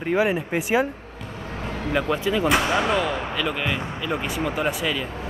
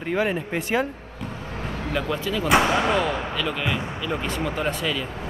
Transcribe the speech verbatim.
rival en especial. La cuestión de controlarlo es lo que, es lo que hicimos toda la serie.